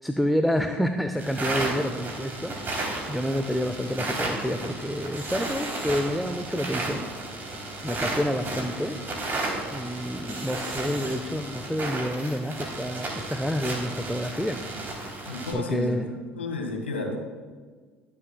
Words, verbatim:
Si tuviera esa cantidad de dinero que me cuesta, yo me metería bastante en la fotografía porque es algo que me llama mucho la atención. Me apasiona bastante. Y no sé, de hecho, no sé de dónde nace esta, estas ganas de, de fotografía. ¿Cómo se Porque, empezó? ¿Tú desde qué edad?